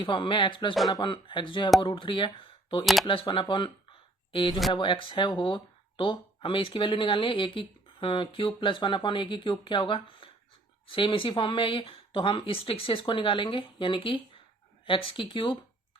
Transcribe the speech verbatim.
Form में x plus one upon x जो है वो रूट थ्री है, तो ए प्लस वन अपॉन ए जो है वो एक्स है हो, तो हमें इसकी वैल्यू निकालनी है। ए की क्यूब प्लस वन अपॉन ए की क्यूब क्या होगा, सेम इसी फॉर्म में है ये, तो हम इस ट्रिक से इसको निकालेंगे, यानी कि एक्स की क्यूब